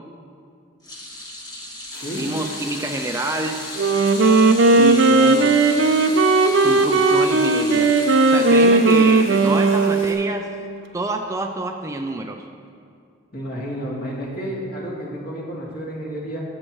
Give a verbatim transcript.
Vimos química general, introducción a la ingeniería. O sea, créeme que todas esas materias, todas, todas, todas tenían números. Me imagino, me imagino, es que algo que tengo bien conocido de ingeniería